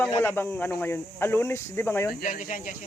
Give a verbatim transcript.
Wala bang ano ngayon? Ah, Lunes, di ba ngayon? Diyan, diyan, diyan.